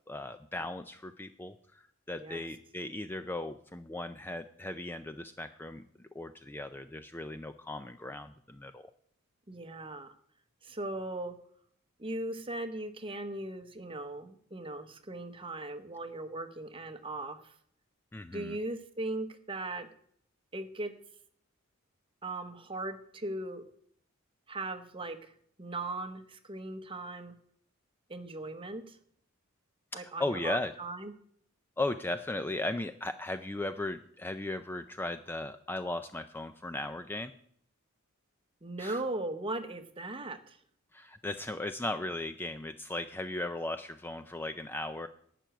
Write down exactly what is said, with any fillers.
uh, balance for people that they Yes. they either go from one head, heavy end of the spectrum or to the other. There's really no common ground in the middle. Yeah. So you said you can use, you know, you know, screen time while you're working and off. Do Hmm. you think that it gets um hard to have like non-screen time enjoyment like on Oh your off yeah. time? Oh, definitely. I mean, ha- have you ever have you ever tried the I lost my phone for an hour game? No, what is that? That's it's not really a game. It's like, have you ever lost your phone for like an hour?